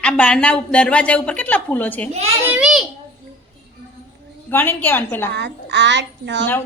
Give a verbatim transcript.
આ બહારના દરવાજા ઉપર કેટલા ફૂલો છે? ગણીને કહેવાનું પેલા આઠ નવ